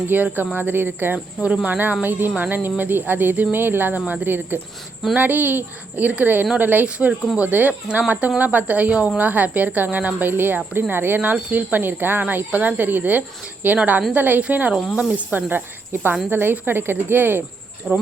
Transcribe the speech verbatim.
எங்கேயோ இருக்க மாதிரி இருக்கேன். ஒரு மன அமைதி, மன நிம்மதி அது எதுவுமே இல்லாத மாதிரி இருக்குது. முன்னாடி இருக்கிற என்னோடய லைஃப் இருக்கும்போது நான் மற்றவங்களாம் பார்த்து ஐயோ அவங்களாம் ஹாப்பியாக இருக்காங்க நம்ம இல்லையே அப்படின்னு நிறைய நாள் ஃபீல் பண்ணியிருக்கேன். ஆனால் இப்போ தான் தெரியுது என்னோடய அந்த லைஃபே நான் ரொம்ப மிஸ் பண்ணுறேன். இப்போ அந்த லைஃப் கிடைக்கிறதுக்கே ரொம்ப